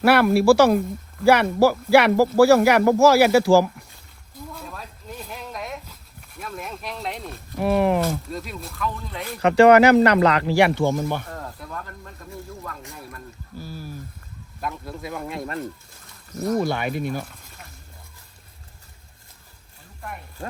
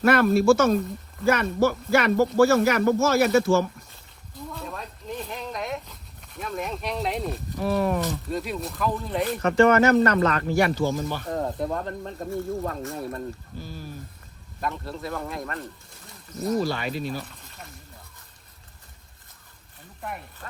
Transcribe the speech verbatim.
น้ำนี่บ่ต้องย่านบ่ย่านบ่บ่ย่องย่านบ่พ่อย่านจะถ่วมแต่ว่านี่แห้งไหนน้ำแหลงแห้งไหนนี่อ๋อเรือพี่หัวเข้านี่ไหนครับแต่ว่าน้ำน้ำหลากนี่ย่านถ่วมมันบ่เออแต่ว่ามันมันก็มีอยู่วังไงมันอืมดังเถิงใส่วังไงมันอู้หลายดินี่เนาะลูกไก่